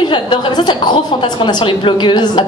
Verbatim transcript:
J'adore, ça c'est le gros fantasme qu'on a sur les blogueuses.